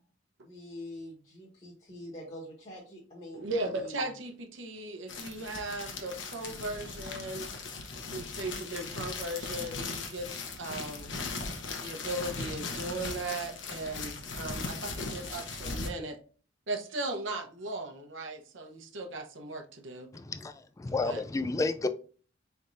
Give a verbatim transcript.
the G P T that goes with Chat G. I mean, yeah, but Chat G P T, if you have the pro version, which basically their pro version, you get um, the ability of doing that, and um, I thought they did up to a minute. That's still not long, right? So you still got some work to do. Well, but, if you link a